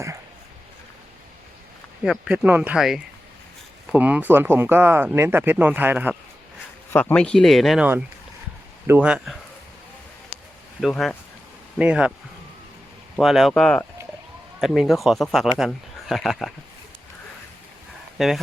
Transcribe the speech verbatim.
เนี่ยเพชรนนทไทยผมสวนผมก็เน้นแต่เพชรนนทไทยนะครับฝักไม่ขี้เหร่แน่นอนดูฮะดูฮะนี่ครับว่าแล้วก็แอดมินก็ขอสักฝักแล้วกันเห็นไหมครับ